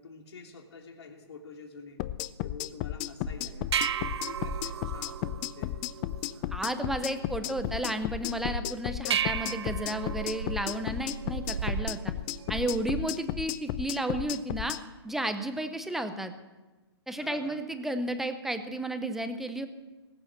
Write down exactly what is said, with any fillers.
तुमचे स्वतःचे काही फोटो जे जुने तुम्हाला हसायला हा तो माझा एक फोटो होता लहानपणी मला ना पूर्ण अशा हातामध्ये गजरा वगैरे लावून नाही नाही का काढला होता आणि एवढी मोठी ती टिकली लावली होती ना जी आजीबाई कशी लावतात तशा टाईपमध्ये ती गंध टाईप काहीतरी मला डिझाईन केली